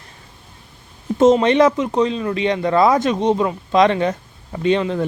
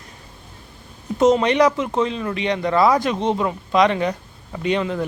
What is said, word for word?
இப்போது மயிலாப்பூர் கோயிலினுடைய அந்த ராஜகோபுரம் பாருங்கள், அப்படியே வந்து அந்த